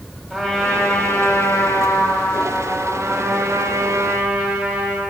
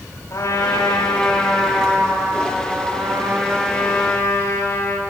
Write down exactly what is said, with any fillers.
(no speech)